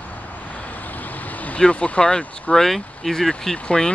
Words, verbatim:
Beautiful car, it's gray, easy to keep clean.